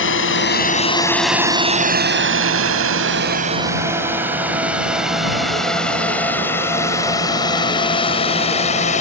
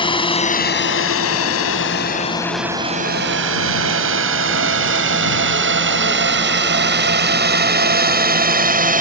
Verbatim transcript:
(no speech)